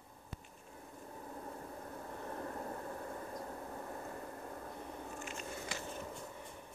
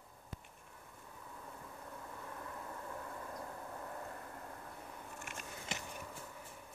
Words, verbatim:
(no speech)